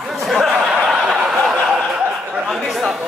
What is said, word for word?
I missed that one.